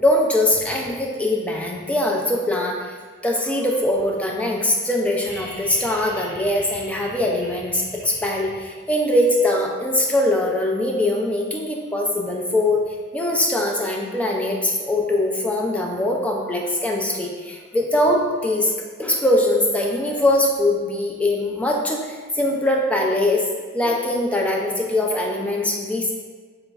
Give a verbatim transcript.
don't just end with a bang, they also plant the seed for the next generation of the star. The gas and heavy elements expelled enrich the interstellar medium, making it possible for new stars and planets to form the more complex chemistry. Without these explosions, the universe would be a much simpler place, lacking the diversity of elements we